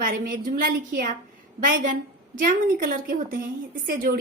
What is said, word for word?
बारे में एक जुमला लिखिए आप। बैगन जामुनी कलर के होते हैं, इससे जोड़िए।